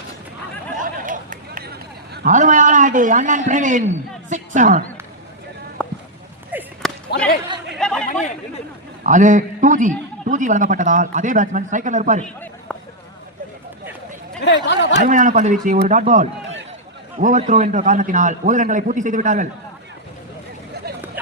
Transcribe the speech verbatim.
அருமையான ஆட்டி அண்ணன் பிரவீன் சிக்ஸர். அது டூ ஜி டூ ஜி வழங்கப்பட்டதால் அதே பேட்ஸ்மேன் ஸ்ட்ரைக்கர்ல இருப்பார். அருமையான பந்து வீச்சு, ஒரு டாட் பால். ஓவர் த்ரோ என்ற காரணத்தினால் ஒரு ரன்களை பூர்த்தி செய்து விட்டார்கள்.